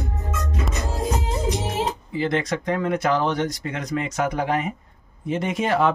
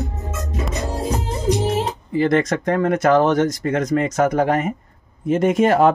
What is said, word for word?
ये देख सकते हैं मैंने चारों स्पीकर इसमें एक साथ लगाए हैं। ये देखिए आप